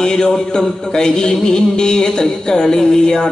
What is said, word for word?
നീരോട്ടും കരിമീൻ്റെ തൃക്കളിയാട്ടം